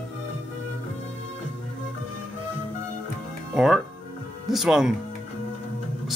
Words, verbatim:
Or this one